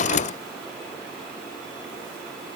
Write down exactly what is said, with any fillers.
(no speech)